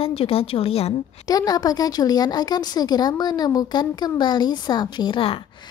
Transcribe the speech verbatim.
dan juga Julian. Dan apakah Julian akan segera menemukan kembali Safira?